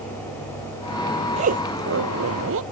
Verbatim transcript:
(no speech)